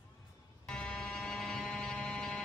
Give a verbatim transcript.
(no speech)